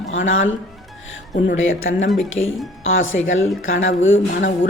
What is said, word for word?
ஆனால் உன்னுடைய தன்னம்பிக்கை, ஆசைகள், கனவு, மன